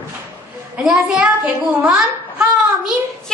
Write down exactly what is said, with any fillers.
안녕하세요. 개그우먼 허민